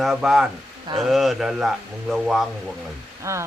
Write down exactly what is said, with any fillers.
หน้าบ้านเออนั่นละมึงระวังว่าไง